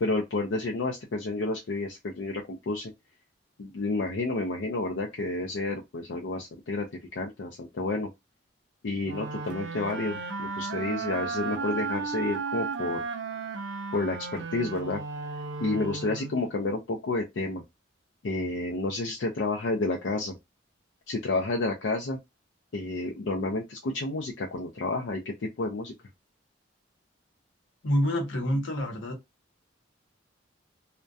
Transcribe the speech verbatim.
pero el poder decir, no, esta canción yo la escribí, esta canción yo la compuse, me imagino, me imagino, ¿verdad? Que debe ser pues algo bastante gratificante, bastante bueno y no, totalmente válido lo que usted dice, a veces es mejor dejarse ir como por, por la expertise, ¿verdad? Y me gustaría así como cambiar un poco de tema. Eh, no sé si usted trabaja desde la casa. Si trabaja desde la casa, eh, normalmente escucha música cuando trabaja. ¿Y qué tipo de música? Muy buena pregunta, la verdad.